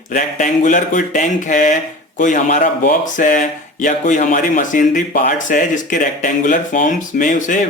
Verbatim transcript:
rectangular कोई tank है, कोई हमारा बॉक्स है या कोई हमारी मशीनरी पार्ट्स है जिसके रेक्टेंगुलर फॉर्म्स में उसे